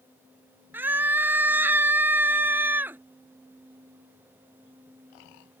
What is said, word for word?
(no speech)